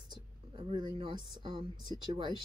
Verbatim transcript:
just a really nice um, situation.